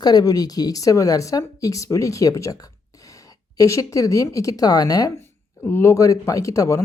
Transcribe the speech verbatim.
Kare bölü ikiyi x'e bölersem x bölü iki yapacak. Eşittir diyeyim iki tane logaritma iki tabanın